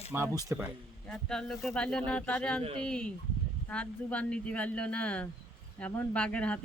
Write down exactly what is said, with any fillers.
মা বুঝতে পারে একটা লোকে পারলো না তারে আনতি, তার জুবান নিতে পারলো না, এমন বাঘের হাতে